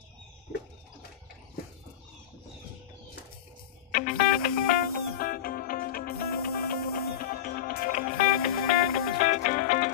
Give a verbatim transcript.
(no speech)